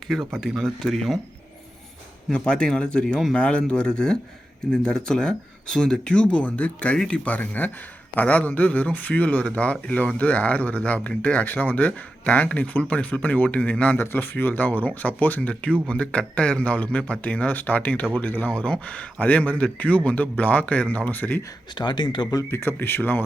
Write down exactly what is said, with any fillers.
கீழே பார்த்தீங்கனாலே தெரியும், இங்கே பார்த்தீங்கனாலே தெரியும் மேலேருந்து வருது இந்த இந்த இடத்துல. ஸோ இந்த டியூப்பை வந்து கழட்டி பாருங்கள், அதாவது வந்து வெறும் ஃபியூல் வருதா இல்லை வந்து ஏர் வருதா அப்படின்ட்டு. ஆக்சுவலாக வந்து டேங்க் நீங்கள் ஃபுல் பண்ணி ஃபுல் பண்ணி ஓட்டிருந்தீங்கன்னா அந்த இடத்துல ஃபியூல் தான் வரும். சப்போஸ் இந்த டியூப் வந்து கட்டாக இருந்தாலுமே பார்த்தீங்கன்னா ஸ்டார்டிங் ட்ரபுள் இதெல்லாம் வரும். அதே மாதிரி இந்த டியூப் வந்து பிளாக்காக இருந்தாலும் சரி ஸ்டார்டிங் ட்ரபுள் பிக்கப் இஷ்யூலாம் வரும்.